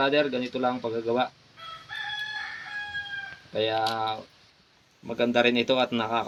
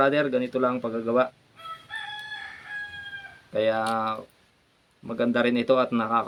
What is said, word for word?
Brother, ganito lang ang paggagawa. Kaya maganda rin ito at nakaka